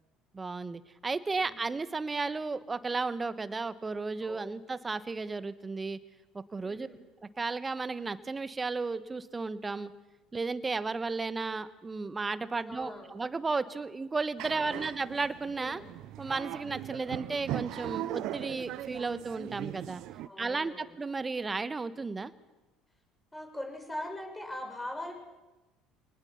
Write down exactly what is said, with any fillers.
బావుంది. అయితే అన్ని సమయాలు ఒకలా ఉండవు కదా! ఒక్కో రోజు అంతా సాఫీగా జరుగుతుంది. ఒక్కో రోజు రకాలుగా మనకి నచ్చని విషయాలు చూస్తూ ఉంటాం. లేదంటే ఎవరి వల్లైనా హ్మ్, మాట పడడం అవ్వకపోవచ్చు. ఇంకోళ్ళిద్దరు ఎవరైనా దెబ్బలాడుకున్నా మనసుకి నచ్చలేదంటే కొంచెం ఒత్తిడి ఫీలవుతూ ఉంటాం కదా! అలాంటప్పుడు మరి రాయడం అవుతుందా? ఆ! కొన్నిసార్లంటే ఆ భావాలు